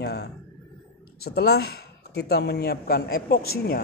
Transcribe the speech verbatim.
Setelah kita menyiapkan epoksinya,